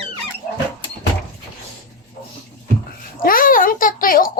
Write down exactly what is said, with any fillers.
Na, ang tatoy ako.